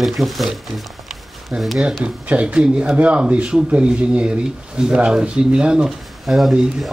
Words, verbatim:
le chioppette. Cioè, quindi avevamo dei super ingegneri idraulici in Milano, aveva dei